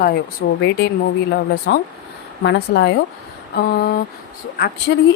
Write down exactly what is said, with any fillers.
So wait and மூவியில் உள்ள song மனசுலாயோ. So actually